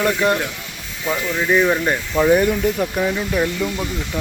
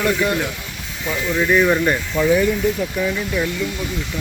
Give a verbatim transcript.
Ready ആയി വരണ്ടേ? പഴയതുണ്ട്, second ഉണ്ട്, എല്ലാം നമുക്ക് കിട്ടാൻ